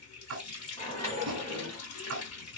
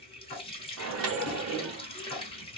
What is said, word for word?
(no speech)